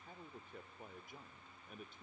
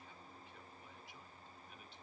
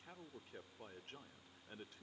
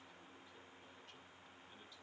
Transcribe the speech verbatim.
cattle were kept by a giant and a